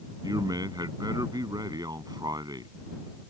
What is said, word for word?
You men had better be ready on Friday.